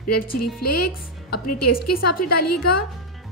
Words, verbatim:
Red chilli flakes अपने test के हिसाब से डालिएगा।